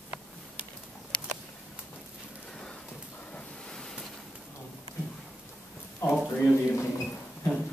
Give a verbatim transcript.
All three of you can